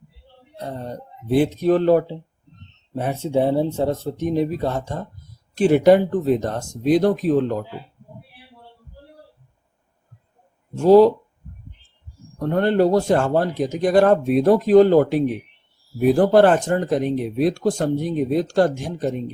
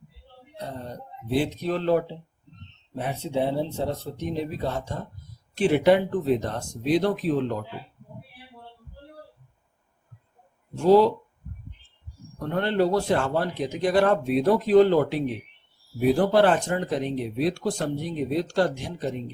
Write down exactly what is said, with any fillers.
वेद की ओर लौटे। महर्षि दयानंद सरस्वती ने भी कहा था कि रिटर्न टू वेदास, वेदों की ओर लौटो। वो उन्होंने लोगों से आह्वान किया था कि अगर आप वेदों की ओर लौटेंगे, वेदों पर आचरण करेंगे, वेद को समझेंगे, वेद का अध्ययन करेंगे,